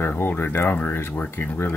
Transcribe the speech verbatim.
Our holder downer is working really